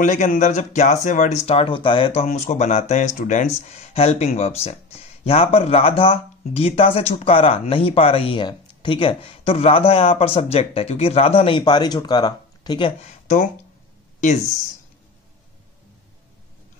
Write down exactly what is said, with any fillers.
फॉर्मूले के अंदर जब क्या से वर्ड स्टार्ट होता है तो हम उसको बनाते हैं स्टूडेंट्स हेल्पिंग वर्ब से। यहाँ पर राधा गीता से छुटकारा नहीं पा रही है, ठीक है, तो राधा यहाँ पर सब्जेक्ट है क्योंकि राधा नहीं पा रही छुटकारा, ठीक है, तो इज